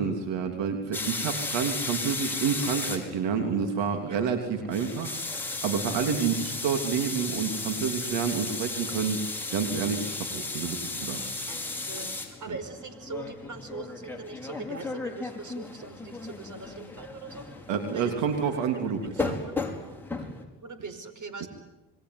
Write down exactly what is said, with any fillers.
Weil ich habe Französisch in Frankreich gelernt und es war relativ einfach. Aber für alle, die nicht dort leben und Französisch lernen und sprechen können, ganz ehrlich, ich habe das zu sagen. Aber ist es nicht so, die Franzosen sind nicht so besonders? Es kommt drauf an, wo du bist. Wo du bist, okay, was?